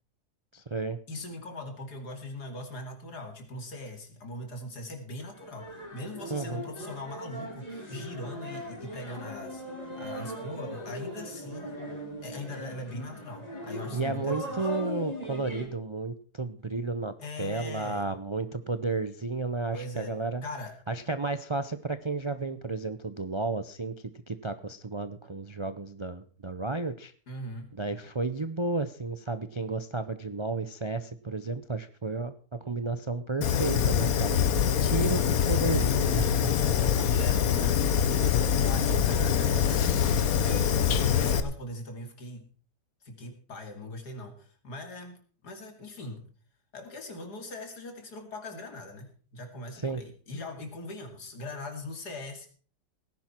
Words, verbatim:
Sei. Isso me incomoda, porque eu gosto de um negócio mais natural, tipo no C S. A movimentação do C S é bem natural. Mesmo você sendo um Uhum. profissional maluco, girando e, e pegando as, as coisas, ainda assim, é, ainda ela é bem natural. Aí eu acho E isso é muito interessante. muito colorido, muito brilho na tela, É, muito poderzinho, né? Acho pois que a é. galera. Cara, Acho que é mais fácil para quem já vem, por exemplo, do LoL, assim, que, que tá acostumado com os jogos da, da Riot. uhum. Daí foi de boa, assim, sabe? Quem gostava de LoL e C S, por exemplo, acho que foi a, a combinação perfeita, né? Que é tiro e poderzinho, né? Pois é, pois é. Aí, cara, esse negócio de poderzinho também eu fiquei, fiquei paia, não gostei não. Mas, é- mas é, enfim. É porque assim, no C S tu já tem que se preocupar com as granadas, né? Já começa por Sim. aí. E já, e convenhamos, granadas no C S.